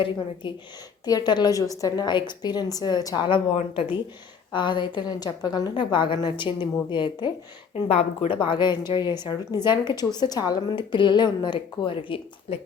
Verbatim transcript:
మరి మనకి థియేటర్లో చూస్తున్న ఆ ఎక్స్పీరియన్స్ చాలా బాగుంటుంది. అదైతే నేను చెప్పగలను. నాకు బాగా నచ్చింది మూవీ అయితే. అండ్ బాబుకి కూడా బాగా ఎంజాయ్ చేశాడు. నిజానికి చూస్తే చాలామంది పిల్లలే ఉన్నారు ఎక్కువ వరకు. లైక్